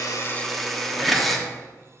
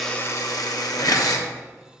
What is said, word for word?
(no speech)